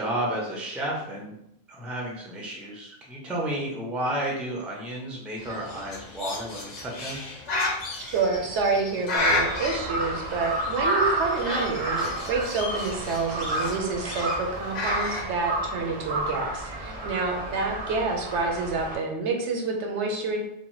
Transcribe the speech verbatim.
job as a chef and I'm having some issues. Can you tell me why do onions make our eyes water when we cut them? Sure, sorry to hear about your issues, but when you cut an onion, it breaks open the cells and releases sulfur compounds that turn into a gas. Now, that gas rises up and mixes with the moisture